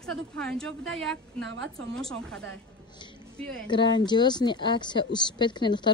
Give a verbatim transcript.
صد و پنجاه بوده یک نود سامان شام خده. بیاین گراندیوز نی عکس اوسپت کنین